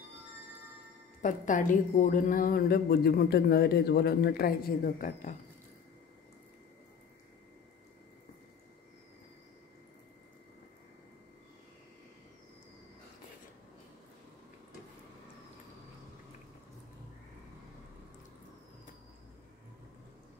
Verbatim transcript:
അപ്പം തടി കൂടുന്നതുകൊണ്ട് ബുദ്ധിമുട്ടുന്നവർ ഇതുപോലെ ഒന്ന് ട്രൈ ചെയ്ത് നോക്കാം കേട്ടോ.